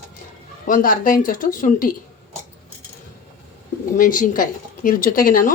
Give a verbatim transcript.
ಒಂದು ಅರ್ಧ ಇಂಚಷ್ಟು ಶುಂಠಿ ಮೆಣಸಿನ್ಕಾಯಿ ಇದ್ರ ಜೊತೆಗೆ ನಾನು